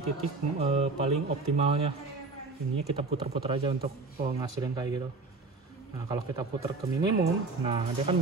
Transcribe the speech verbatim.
titik uh, paling optimalnya. Ini kita putar-putar aja untuk uh, ngasilin kayak gitu. Nah kalau kita putar ke minimum, nah dia kan